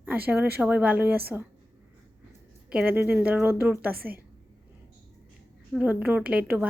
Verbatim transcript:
আশা করি সবাই ভালোই আছো। কেটে দুই দিন ধরে রোদ্র উঠতেছে, রোদ্র উঠলে একটু